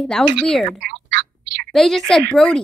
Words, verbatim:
That was weird. They just said Brody.